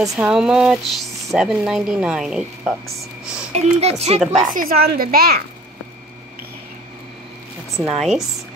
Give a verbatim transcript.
How much? seven ninety-nine, eight bucks. And the checklist is on the back. That's nice.